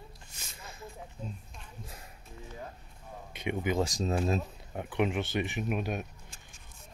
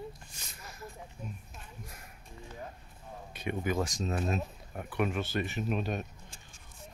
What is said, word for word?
Kit will be listening in at that conversation, no doubt.